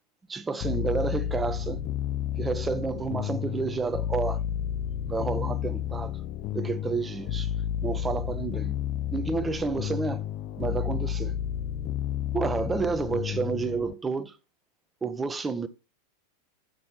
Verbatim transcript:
Tipo assim, galera ricaça que recebe uma informação privilegiada, ó, vai rolar um atentado daqui a três dias. Não fala pra ninguém. Ninguém vai acreditar em você mesmo, mas vai acontecer. Porra, beleza, eu vou tirar meu dinheiro todo, eu vou sumir.